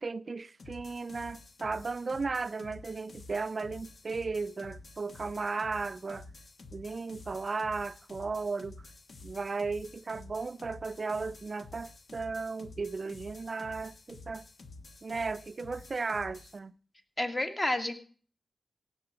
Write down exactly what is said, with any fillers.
tem piscina, tá abandonada, mas se a gente der uma limpeza, colocar uma água limpa lá, cloro, vai ficar bom para fazer aulas de natação, hidroginástica, né? O que que você acha? É verdade.